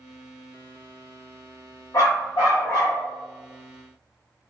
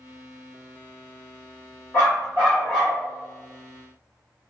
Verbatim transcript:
(no speech)